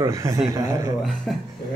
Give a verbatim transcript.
Cigarro.